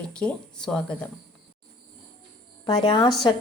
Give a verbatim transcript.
ക്ക് സ്വാഗതം. പരാശക്തി